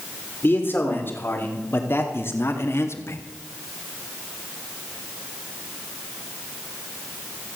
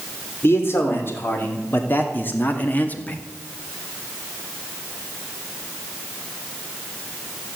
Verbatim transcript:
Be it so, answered Harding, but that is not an answer, Pink.